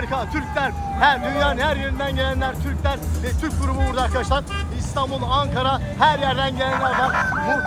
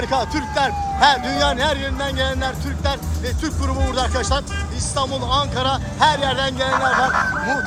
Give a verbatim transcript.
Türkler, her dünyanın her yerinden gelenler, Türkler ve Türk grubu burada arkadaşlar. İstanbul, Ankara, her yerden gelenler var.